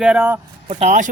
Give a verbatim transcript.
ਵਗੈਰਾ ਪੋਟਾਸ਼